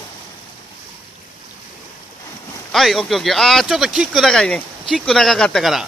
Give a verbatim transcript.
はい、オッケーオッケー。あー、ちょっとキック長いね。キック長かったから。